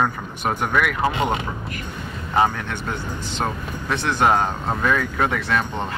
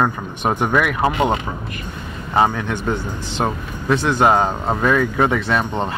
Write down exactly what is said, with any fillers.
learn from this. So it's a very humble approach um, in his business. So this is a, a very good example of